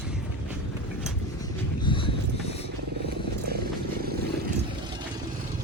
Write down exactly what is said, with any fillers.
(no speech)